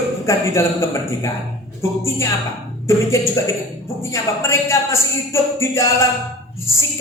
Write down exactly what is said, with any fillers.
bukan di dalam kemerdekaan. Buktinya apa? Demikian juga dengan buktinya apa? Mereka masih hidup di dalam sikap